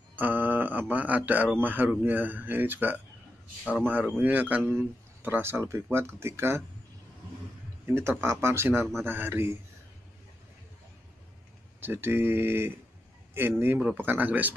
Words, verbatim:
uh, apa ada aroma harumnya. Ini juga aroma harum ini akan terasa lebih kuat ketika ini terpapar sinar matahari. Jadi ini merupakan anggrek